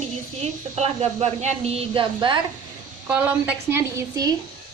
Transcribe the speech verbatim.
Diisi setelah gambarnya digambar, kolom teksnya diisi.